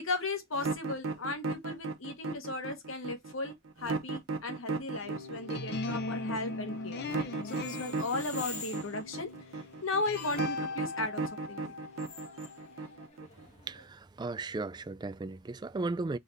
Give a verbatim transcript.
Recovery is possible, and people with eating disorders can live full, happy, and healthy lives when they get proper help and care. So, this was all about the introduction. Now, I want you to please add on something. Uh, sure, sure, definitely. So I want to mention